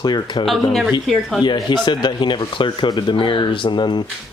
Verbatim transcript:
clear coated them. Oh, he never he, clear coated. Yeah, he okay. said that he never clear coated the mirrors, um, and then